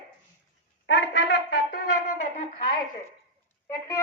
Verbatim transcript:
પણ પેલો તતુઓનું બધું ખાય છે એટલે